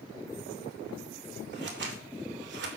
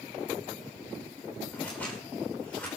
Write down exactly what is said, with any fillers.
(no speech)